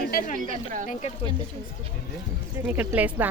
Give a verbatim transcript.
ఇక్కడ ప్లేస్